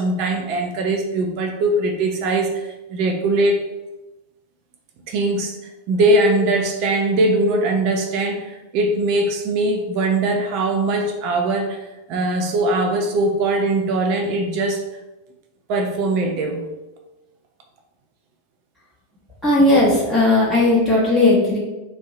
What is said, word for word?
sometimes encourage people to criticize, regulate things they understand, they do not understand. It makes me wonder how much our uh, so our so-called intolerance is just performative. Ah, yes, uh, I totally agree.